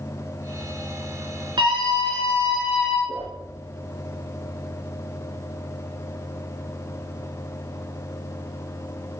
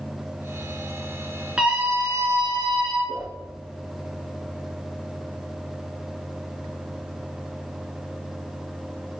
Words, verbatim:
(no speech)